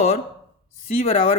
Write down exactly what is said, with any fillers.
और सी बराबर